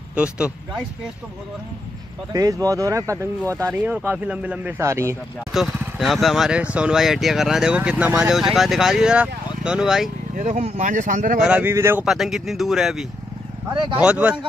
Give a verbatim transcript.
दोस्तों guys page तो बहुत हो रहे हैं, पेज बहुत हो रहे हैं, पतंग भी बहुत आ रही है और काफी लंबे लंबे से आ रही है। तो यहाँ पे हमारे सोनू भाई हटिया कर रहे हैं, देखो कितना मांझा हो चुका है, दिखा दीजिए जरा सोनू भाई। ये देखो मांझा शानदार है और अभी भी देखो पतंग कितनी दूर है, अभी बहुत बस